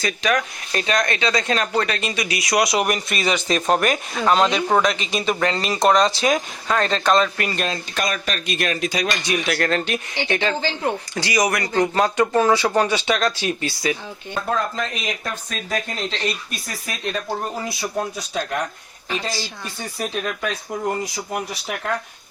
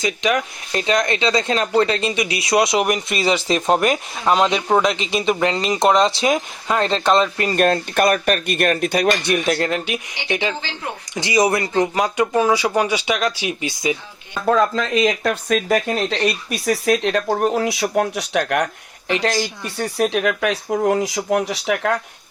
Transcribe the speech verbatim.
সেটটা এটা এটা দেখেন আপু, এটা কিন্তু ডিশওয়াশ ওভেন ফ্রিজার সেফ হবে। আমাদের প্রোডাক্টে কিন্তু ব্র্যান্ডিং করা আছে। হ্যাঁ, এটা কালার প্রিন্ট গ্যারান্টি, কালারটার কি গ্যারান্টি থাকবে, জেলটা গ্যারান্টি। এটা জি ওভেন প্রুফ, মাত্র পনেরোশো পঞ্চাশ টাকা থ্রি পিস সেট। তারপর আপনার এই একটা সেট দেখেন, এটা এইট পিসের সেট, এটা পড়বে উনিশশো পঞ্চাশ টাকা। এটা এইট পিসের সেট, এটার প্রাইস পড়বে উনিশশো পঞ্চাশ টাকা।